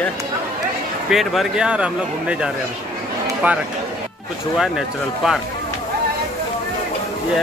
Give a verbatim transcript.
पेट भर गया और हम लोग घूमने जा रहे हैं पार्क। कुछ हुआ है नेचुरल पार्क।